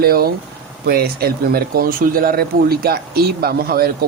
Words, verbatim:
León, pues el primer cónsul de la República, y vamos a ver cómo